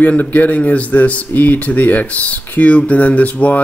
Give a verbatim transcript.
we end up getting is this e to the x cubed, and then this y